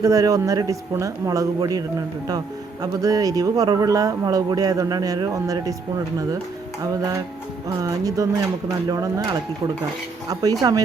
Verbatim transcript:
ഒരു ഒന്നര ടീസ്പൂണ് മുളക് പൊടി ഇടുന്നുണ്ട് കേട്ടോ. അപ്പോൾ ഇത് എരിവ് കുറവുള്ള മുളക് പൊടി ആയതുകൊണ്ടാണ് ഞാൻ ഒന്നര ടീസ്പൂൺ ഇടുന്നത്. അപ്പോൾ ഇതാ ഇനി ഇതൊന്ന് നമുക്ക് നല്ലോണം ഒന്ന് ഇളക്കി കൊടുക്കാം. അപ്പോൾ ഈ സമയത്ത്